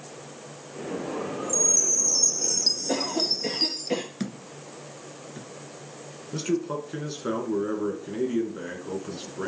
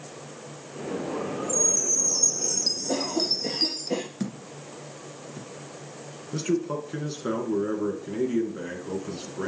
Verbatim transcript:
Mister Pupkin is found wherever a Canadian bank opens a branch.